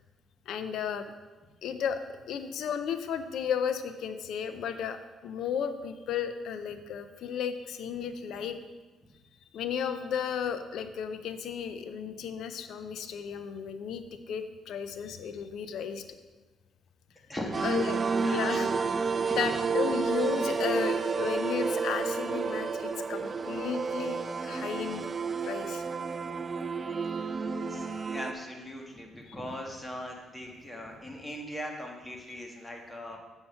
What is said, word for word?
and uh, it uh, it's only for three hours we can say, but uh, more people uh, like uh, feel like seeing it live. Many of the like uh, we can see in China Swami Stadium, many ticket prices it will be raised. Uh, yeah, that uh, huge uh, when it's R C B match, it's completely high in price. Absolutely, because uh, the uh, in India completely is like a